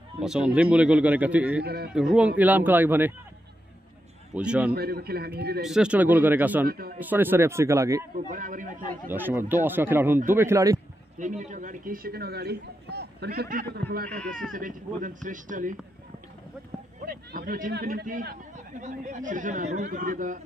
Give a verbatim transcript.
पछौन लिम्बुले गोल गरेका थिए रुङ इलामका लागि भने पोजिसन श्रेष्ठले गोल गरेका छन् शनिश्चर एफसी का लागि दस नम्बर दस का खेलाडी हुन् दुवै खेलाडी आफ्नो टिमको निम्ति सृजना रुङको विरुद्ध